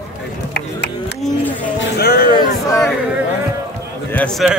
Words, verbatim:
Yes, sir. Yes, sir.